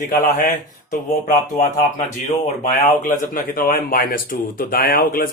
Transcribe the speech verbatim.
निकाला है तो वो प्राप्त हुआ था अपना जीरो और बायां अवकलज अपना कितना हुआ है माइनस टू। तो दायां अवकलज